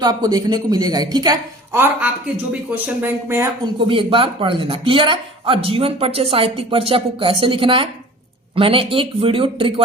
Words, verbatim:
तो आपको देखने को मिलेगा, ठीक है। और आपके जो भी क्वेश्चन बैंक में है उनको भी एक बार पढ़ लेना, क्लियर है। और जीवन परिचय, साहित्यिक परिचय आपको कैसे लिखना है, मैंने एक वीडियो ट्रिक